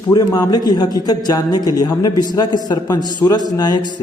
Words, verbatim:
पूरे मामले की हकीकत जानने के लिए हमने बिसरा के सरपंच सूरज नायक से